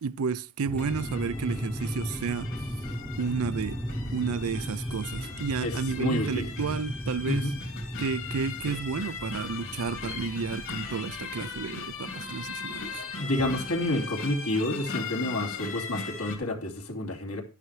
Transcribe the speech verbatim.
Y pues qué bueno saber que el ejercicio sea una de, una de esas cosas. Y a, a nivel intelectual, útil. Tal vez, que, que, que es bueno para luchar, para lidiar con toda esta clase de etapas transicionales. Digamos que a nivel cognitivo, yo siempre me baso, pues más que todo en terapias de segunda generación.